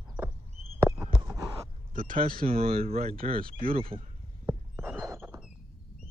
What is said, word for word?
The testing room is right there. It's beautiful.